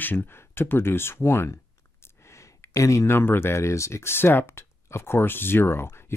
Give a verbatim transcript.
to produce one. Any number, that is, except, of course, zero.